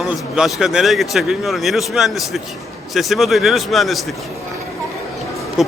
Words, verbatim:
Başka nereye gidecek bilmiyorum. Linux mühendislik. Sesimi duy, Linux mühendislik.